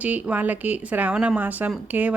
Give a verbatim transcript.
వాళ్ళకి శ్రావణ మాసం కేవలం